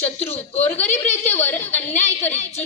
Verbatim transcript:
शत्रू गोरगरीब रेतेवर अन्याय करीत